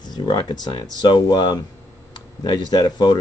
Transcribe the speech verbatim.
This is rocket science. So um, I just add a photo